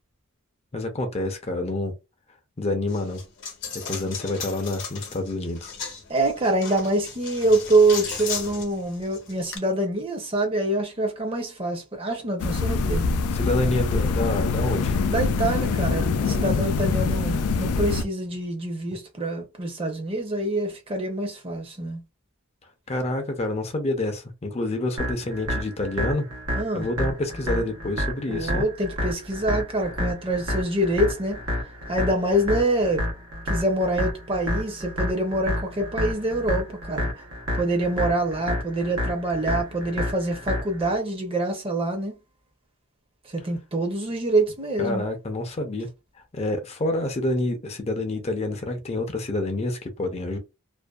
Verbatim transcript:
Mas acontece, cara, não desanima não. Daqui a uns anos você vai estar lá na- nos Estados Unidos. É, cara, ainda mais que eu tô tirando meu- minha cidadania, sabe? Aí eu acho que vai ficar mais fácil. Acho não, tenho certeza. Cidadania da, da, da onde? Da Itália, cara, cidadão italiano não precisa de, de visto para os Estados Unidos, aí é- ficaria mais fácil, né? Caraca, cara, eu não sabia dessa. Inclusive, eu sou descendente de italiano. Eu Ah, vou dar uma pesquisada depois sobre isso. ou tem que pesquisar, cara, correr atrás dos seus direitos, né? Ainda mais, né? Quiser morar em outro país, você poderia morar em qualquer país da Europa, cara. Poderia morar lá, poderia trabalhar, poderia fazer faculdade de graça lá, né? Você tem todos os direitos mesmo. Caraca, eu não sabia. É, fora a cidadania, a cidadania italiana, será que tem outras cidadanias que podem ajudar?